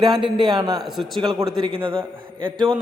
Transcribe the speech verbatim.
ബ്രാൻഡിൻ്റെയാണ് സ്വിച്ചുകൾ കൊടുത്തിരിക്കുന്നത്. ഏറ്റവും